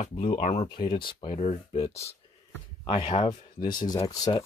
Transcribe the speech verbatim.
blue armor plated spider bits. I have this exact set